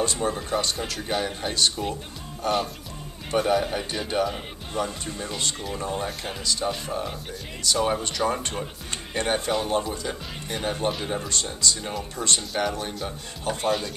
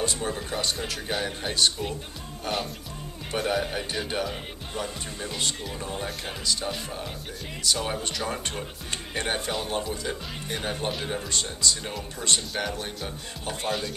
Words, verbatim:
I was more of a cross-country guy in high school, um, but I, I did uh, run through middle school and all that kind of stuff, uh, and so I was drawn to it, and I fell in love with it, and I've loved it ever since. You know, a person battling the, how far they